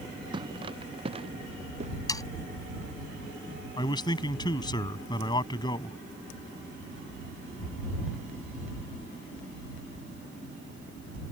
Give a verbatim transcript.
I was thinking too, sir, that I ought to go.